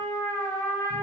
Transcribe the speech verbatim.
(no speech)